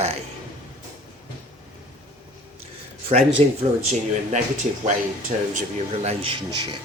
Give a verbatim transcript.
A. Friends influencing you in a negative way in terms of your relationship.